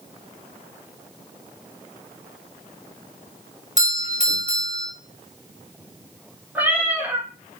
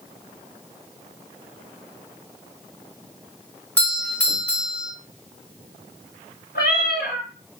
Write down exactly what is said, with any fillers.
(no speech)